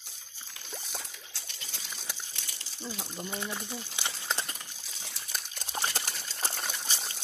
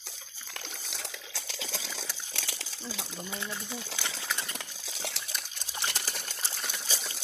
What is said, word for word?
Gamay na din.